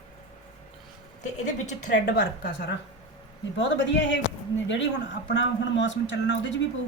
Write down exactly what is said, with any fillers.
ਤੇ ਇਹਦੇ ਵਿੱਚ ਥਰੈਡ ਵਰਕ ਆ ਸਾਰਾ, ਬਹੁਤ ਵਧੀਆ ਇਹ ਜਿਹੜੀ ਹੁਣ ਆਪਣਾ ਹੁਣ ਮੌਸਮ ਚੱਲਣਾ ਉਹਦੇ 'ਚ ਵੀ ਪਊ।